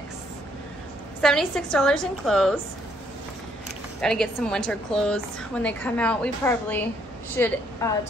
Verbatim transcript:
seventy-six dollars in clothes. Gotta get some winter clothes when they come out. We probably should uh,